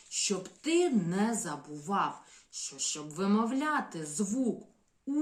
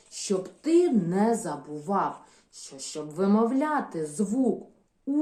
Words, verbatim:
щоб ти не забував, що щоб вимовляти звук